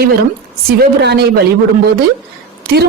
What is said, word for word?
அனைவரும் சிவபிரானை வழிபடும் போது திரு